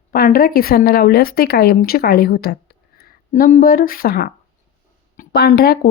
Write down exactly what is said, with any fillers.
पांढऱ्या केसांना लावल्यास ते कायमचे काळे होतात. नंबर सहा, पांढऱ्या